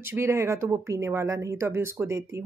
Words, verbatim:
कुछ भी रहेगा तो वो पीने वाला नहीं, तो अभी उसको देती हूँ।